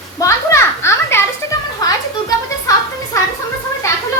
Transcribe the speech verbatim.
বন্ধুরা আমাদের অ্যাড্রেসটা কেমন হয়েছে দুর্গাপূজার সপ্তমী সাড়ে সন্ধ্যার সময় দেখালো